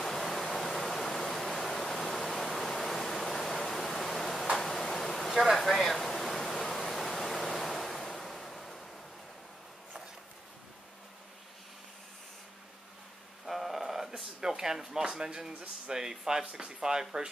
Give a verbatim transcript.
Kill that fan. Uh, this is Bill Cannon from Awesome Engines. This is a five sixty-five Pro